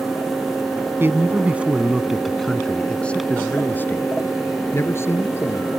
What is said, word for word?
He had never before looked at the country except as real estate, never seen it from